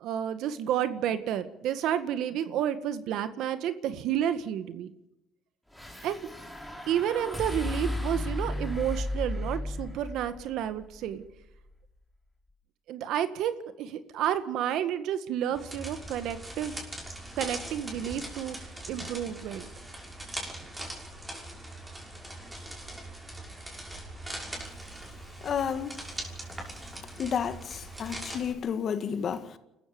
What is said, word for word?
uh, just got better. They start believing, oh, it was black magic, the healer healed me. And even if the relief was, you know, emotional, not supernatural, I would say, I think h- our mind, it just loves, you know, connective connecting belief to improvement. Um, that's actually true, Adiba.